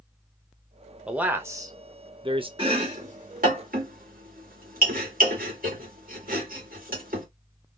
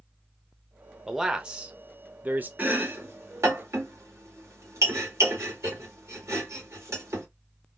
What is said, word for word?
Alas, there's...